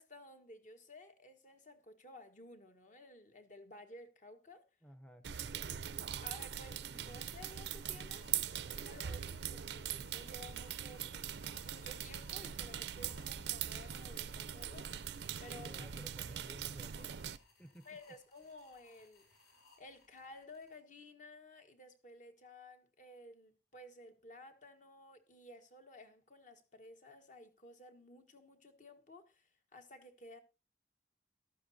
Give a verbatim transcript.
hasta donde yo sé, es el sancocho bayuno, ¿no? El, el del Valle del Cauca. Ajá. A ver, pues, no sé bien qué tiene, pero eso lleva mucho, mucho tiempo y por eso es una mamá pero pues es como el, el caldo de gallina y después le echan el, pues el plátano y eso lo dejan con las presas ahí cocer mucho, mucho tiempo hasta que queda